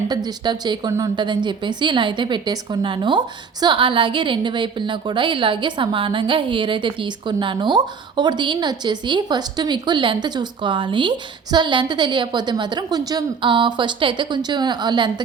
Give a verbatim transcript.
అంటే డిస్టర్బ్ చేయకుండా ఉంటుందని చెప్పేసి ఇలా అయితే పెట్టేసుకున్నాను. సో అలాగే రెండు వైపులన కూడా ఇలాగే సమానంగా హెయిర్ అయితే తీసుకున్నాను. ఇప్పుడు దీన్ని వచ్చేసి ఫస్ట్ మీకు లెంత్ చూసుకోవాలి. సో లెంత్ తెలియకపోతే మాత్రం కొంచెం ఫస్ట్ అయితే కొంచెం లెంత్